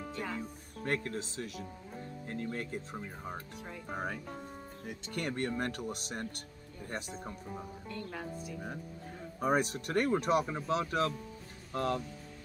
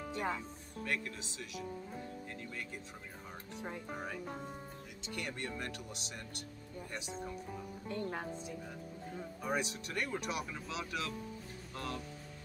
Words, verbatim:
Yes. You make a decision and you make it from your heart. That's right. All right? Amen. It can't be a mental assent. Yes. It has to come from the heart. Amen, Steve. Amen. Mm-hmm. All right, so today we're talking about uh, uh,